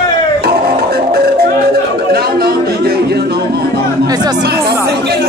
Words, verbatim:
Essa é a segunda.